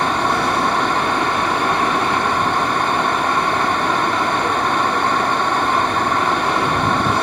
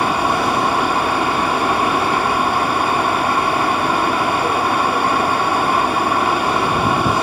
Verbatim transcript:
(no speech)